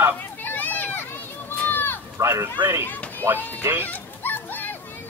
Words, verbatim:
Riders ready. Watch the gate.